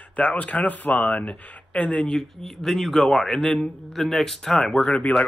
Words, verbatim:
That was kind of fun. And then you then you go on. And then the next time we're going to be like,